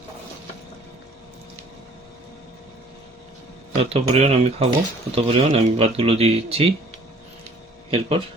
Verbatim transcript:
যত পরিমাণ আমি খাবো তত পরিমাণ আমি বাদগুলো দিয়ে দিচ্ছি। এরপর